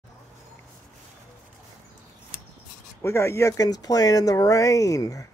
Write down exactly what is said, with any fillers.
We got Yuckins playing in the rain.